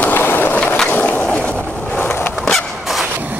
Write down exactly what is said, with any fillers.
(no speech)